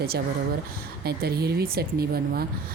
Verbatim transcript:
त्याच्याबरोबर, नाहीतर हिरवी चटणी बनवा